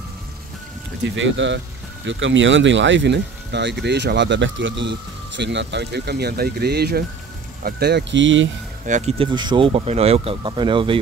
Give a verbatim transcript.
A gente veio, da, veio caminhando em live, né? Da igreja lá, da abertura do sonho de Natal. A gente veio caminhando da igreja até aqui. Aí aqui teve o show, o Papai Noel, o Papai Noel veio